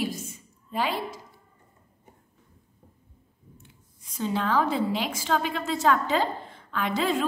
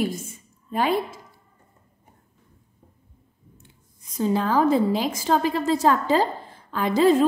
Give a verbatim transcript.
leaves, right? So now the next topic of the chapter are the roots.